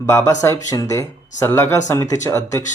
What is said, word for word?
बाबासाहेब शिंदे सल्लागार समितीचे अध्यक्ष